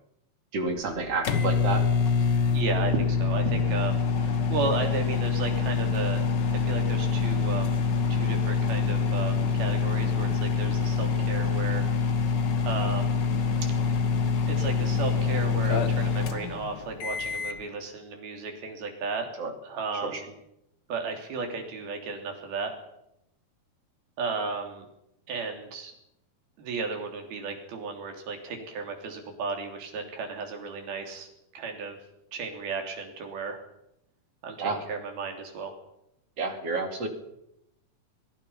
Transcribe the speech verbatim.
doing something active like that? Yeah, I think so. I think, um, well, I, I mean, there's like kind of the, I feel like there's two, um, two different kind of um, categories where it's like there's the self-care where, um, it's like the self-care where I'm turning my brain off, like watching a movie, listening to music, things like that. Sure, sure, Um, sure. but I feel like I do, I get enough of that. Um, and the other one would be like the one where it's like taking care of my physical body, which then kind of has a really nice kind of chain reaction to where I'm taking Yeah, care of my mind as well. yeah, you're absolutely